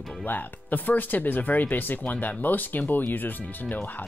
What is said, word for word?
lab. The first tip is a very basic one that most gimbal users need to know how